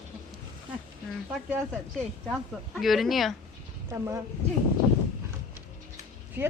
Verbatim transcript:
Bak gel sen şey Cansu. Görünüyor. Tamam. Fiyat